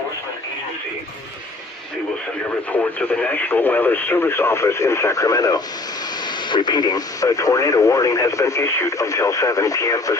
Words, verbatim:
Enforcement agency. We will send your report to the National Weather Service office in Sacramento. Repeating, a tornado warning has been issued until seven p m Pacific.